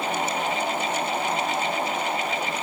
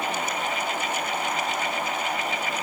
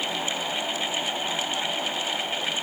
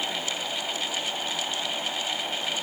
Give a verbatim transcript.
(no speech)